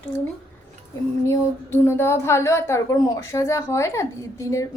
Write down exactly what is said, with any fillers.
একটুখানি এমনিও ধুনো দেওয়া ভালো, আর তারপর মশা যা হয় না দিনের